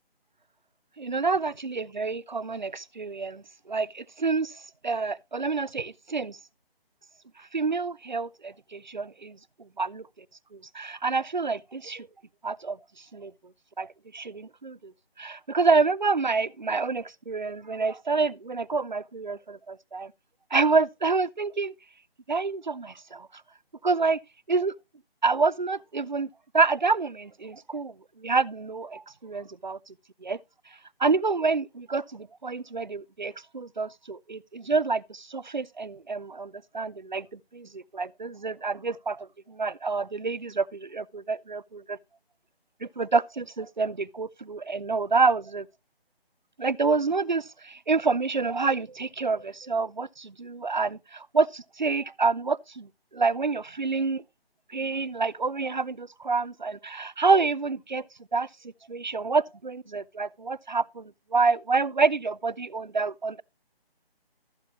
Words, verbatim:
You know, that's actually a very common experience. Like, it seems, uh, or let me not say it seems, s- female health education is overlooked at schools. And I feel like this should be part of the syllabus. Like, they should include it. Because I remember my, my own experience when I started, when I got my period for the first time. I was, I was thinking, did I injure myself? Because, like, isn't, I was not even, that, at that moment in school, we had no experience about it yet, and even when we got to the point where they, they exposed us to it, it's just like the surface and um, understanding, like the basic, like this is it, and this part of the human, uh, the ladies' reprodu- reprodu- reprodu- reproductive system they go through, and no, that was it. Like there was no this information of how you take care of yourself, what to do and what to take and what to, like when you're feeling pain, like or when you're having those cramps, and how you even get to that situation, what brings it, like what happens, why why why did your body under under